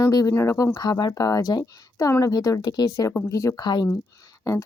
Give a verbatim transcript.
বিভিন্ন রকম খাবার পাওয়া যায়। তো আমরা ভেতর থেকে সেরকম কিছু খাইনি।